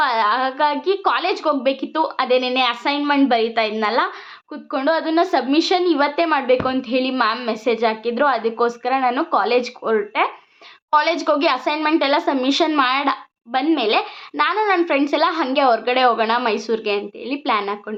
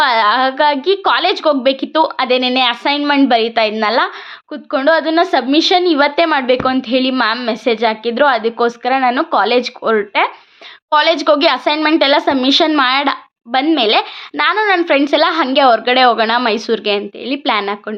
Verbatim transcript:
ಹಾಗಾಗಿ ಕಾಲೇಜ್ಗೆ ಹೋಗಬೇಕಿತ್ತು. ಅದೇ ನೆನ್ನೆ ಅಸೈನ್ಮೆಂಟ್ ಬರೀತಾ ಇದ್ನಲ್ಲ ಕೂತ್ಕೊಂಡು, ಅದನ್ನು ಸಬ್ಮಿಷನ್ ಇವತ್ತೇ ಮಾಡಬೇಕು ಅಂತ ಹೇಳಿ ಮ್ಯಾಮ್ ಮೆಸೇಜ್ ಹಾಕಿದ್ರು. ಅದಕ್ಕೋಸ್ಕರ ನಾನು ಕಾಲೇಜ್ಗೆ ಹೊರಟೆ. ಕಾಲೇಜ್ಗೆ ಹೋಗಿ ಅಸೈನ್ಮೆಂಟ್ ಎಲ್ಲ ಸಬ್ಮಿಷನ್ ಮಾಡಿ ಬಂದಮೇಲೆ ನಾನು ನನ್ನ ಫ್ರೆಂಡ್ಸ್ ಎಲ್ಲ ಹಾಗೆ ಹೊರಗಡೆ ಹೋಗೋಣ ಮೈಸೂರಿಗೆ ಅಂತೇಳಿ ಪ್ಲ್ಯಾನ್ ಹಾಕ್ಕೊಂಡು